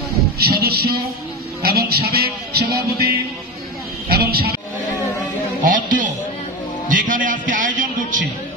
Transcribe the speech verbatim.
সদস্য এবং সাবেক সভাপতি এবং অর্থ যেখানে আজকে আয়োজন করছে